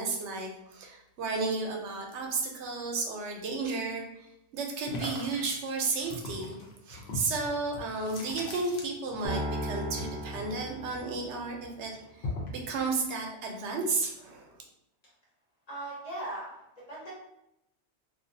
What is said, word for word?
awareness, like warning you about obstacles or danger that could be huge for safety. So, um, do you think people might become too dependent on A R if it becomes that advanced? Uh, yeah, dependent